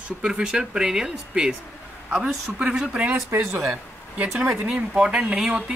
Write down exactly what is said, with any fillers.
Superficial perennial space. अब superficial perennial space जो है ये एक्चुअली में इतनी इंपॉर्टेंट नहीं होती,